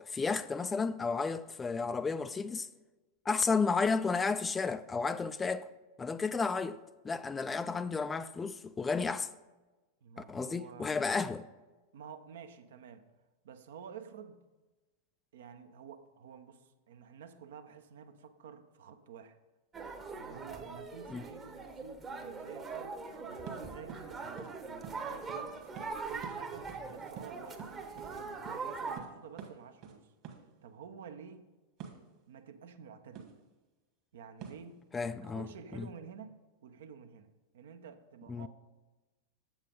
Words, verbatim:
في يخت مثلا او اعيط في عربيه مرسيدس، احسن ما اعيط وانا قاعد في الشارع او اعيط وانا مش لاقي اكل. ما دام كده كده هعيط، لا انا العياط عندي وانا معايا فلوس وغني احسن. فاهم قصدي؟ ما وهيبقى اهون. ما هو ماشي تمام، بس هو افرض، يعني هو هو بص، ان الناس كلها بحس ان هي بتفكر في خط واحد، ومفيش ازاي ده بس معاش فلوس. طب هو ليه ما تبقاش معتدل؟ يعني ليه فاهم ما اه. تاخدش الحلو مم. من هنا والحلو من هنا، ان انت تبقى مم. اه